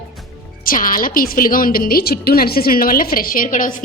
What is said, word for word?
చాలా పీస్ఫుల్గా ఉంటుంది. చుట్టూ నర్సెస్ ఉండడం వల్ల ఫ్రెష్ ఎయిర్ కూడా వస్తుంది.